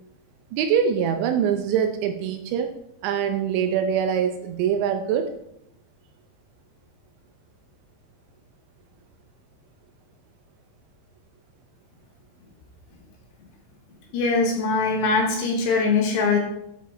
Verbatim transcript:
Did you ever misjudge a teacher and later realize they were good? Yes, my maths teacher initially